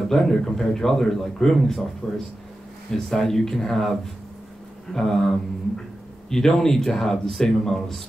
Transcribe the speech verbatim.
Blender compared to other like grooming softwares is that you can have, um, you don't need to have the same amount of